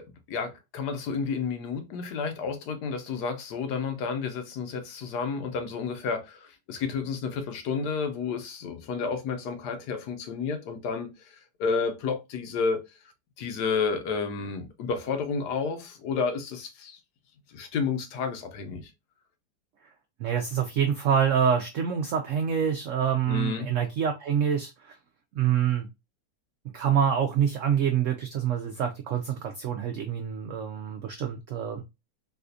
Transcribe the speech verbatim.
Ja, kann man das so irgendwie in Minuten vielleicht ausdrücken, dass du sagst: „So, dann und dann, wir setzen uns jetzt zusammen“ und dann so ungefähr es geht höchstens 'ne Viertelstunde, wo es so von der Aufmerksamkeit her funktioniert und dann, äh, ploppt diese diese, ähm, Überforderung auf oder ist das stimmungstagesabhängig? Ne, das ist auf jeden Fall, äh, stimmungsabhängig, ähm, Mhm. energieabhängig. Hm, kann man auch nicht angeben wirklich, dass man s sagt, die Konzentration hält irgendwie 'n, ähm, bestimmte